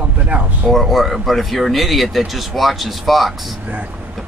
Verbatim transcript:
something else. Or, or, but if you're an idiot that just watches Fox. Exactly.